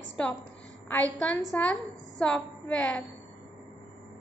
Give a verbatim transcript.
Desktop icons are software.